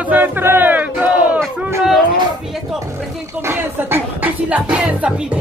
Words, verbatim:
tres, dos, uno. Y esto recién comienza, tú, tú si la piensas,